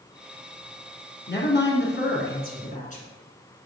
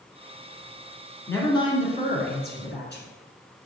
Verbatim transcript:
"Never mind the fur," answered the Badger.